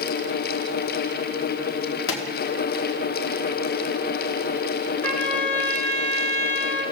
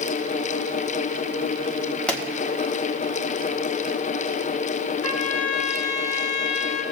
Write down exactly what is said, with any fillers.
(no speech)